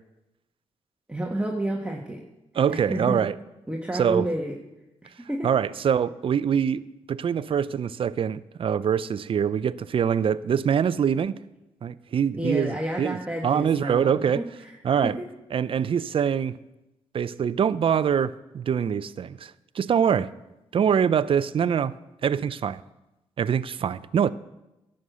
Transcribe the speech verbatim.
Help, help me unpack it. Okay, all right. We're trying so, big. All right, so we, we between the first and the second uh, verses here, we get the feeling that this man is leaving. Like he, yeah, he is, I, I got that on his road. Okay, all right, and and he's saying basically, don't bother doing these things. Just don't worry. Don't worry about this. No, no, no. Everything's fine. Everything's fine. No,